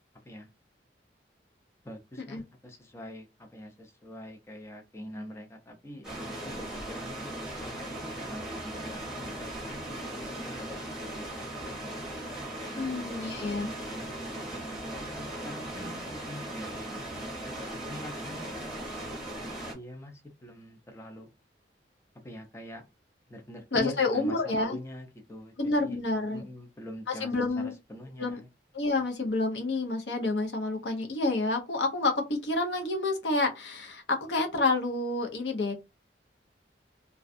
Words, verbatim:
apa ya, bagus Mhm. nih atau sesuai apa ya, sesuai kayak keinginan mereka, tapi lama-lama jadi pikiran mereka itu malah jadi kayak Mmm, iya iya. Karena kan mungkin dari mereka itu masih dia masih belum terlalu, apa ya, kayak benar-benar Nggak clear sesuai dengan umur masa ya. lalunya gitu. Bener Jadi bener. mhm, belum Masih dewasa belum secara sepenuhnya. belum iya, masih belum ini, masih ada damai sama lukanya. Iya ya, aku aku nggak kepikiran lagi Mas, kayak aku kayaknya terlalu ini deh